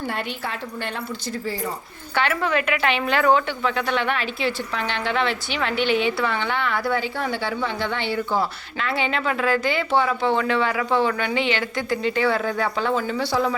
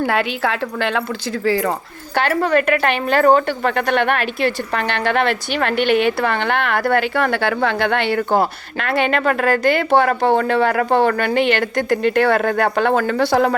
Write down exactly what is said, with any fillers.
நரி காட்டு பூனை எல்லாம் பிடிச்சிட்டு போயிடும். கரும்பு வெட்டுற டைமில் ரோட்டுக்கு பக்கத்தில் தான் அடுக்கி வச்சுருப்பாங்க, அங்கே தான் வச்சு வண்டியில் ஏற்றுவாங்களா, அது வரைக்கும் அந்த கரும்பு அங்கே தான் இருக்கும். நாங்கள் என்ன பண்ணுறது, போகிறப்போ ஒன்று வர்றப்போ ஒன்று ஒன்று எடுத்து திண்டுகிட்டே வர்றது. அப்போல்லாம் ஒன்றுமே சொல்ல மாட்டோம்.